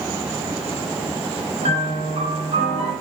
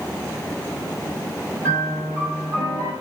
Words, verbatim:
(no speech)